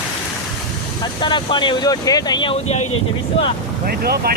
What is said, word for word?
ખતરનાક પાણી જો ઠેઠ અહીંયા સુધી આવી જાય છે વિશ્વા ભાઈ જો